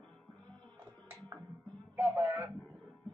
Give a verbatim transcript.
Bye-bye.